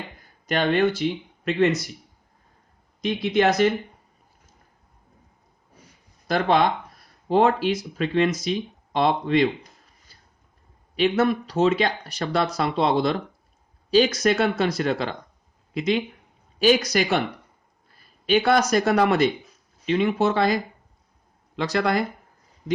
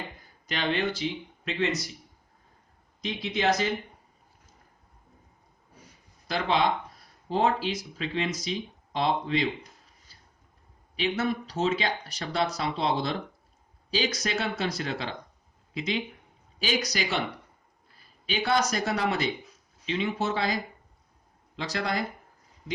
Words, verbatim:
त्या वेव्हची फ्रिक्वेन्सी ती किती असेल तर पहा what is frequency of wave एकदम थोडक्या शब्दात सांगतो अगोदर एक सेकंद कन्सिडर करा किती एक सेकंद एका सेकंदामध्ये ट्यूनिंग फोर्क आहे लक्षात आहे